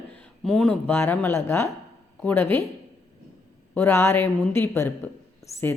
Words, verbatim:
மூணு வரமிளகா, கூடவே ஒரு ஆறு முந்திரி பருப்பு சேர்த்து